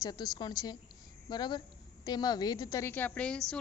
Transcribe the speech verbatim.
ચતુષ્કોણ છે, બરાબર. તેમાં વેધ તરીકે આપણે શું